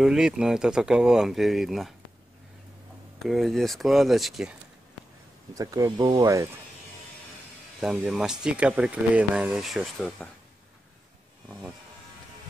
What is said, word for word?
Рулит, но это только в лампе видно. Кое-где складочки. Такое бывает. Там, где мастика приклеена или еще что-то. Вот.